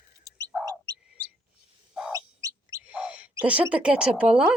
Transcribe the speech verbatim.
Та що таке чапала?